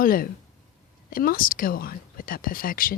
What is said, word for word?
follow. They must go on with that perfection.